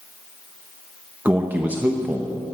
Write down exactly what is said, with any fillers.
Gorky was hopeful.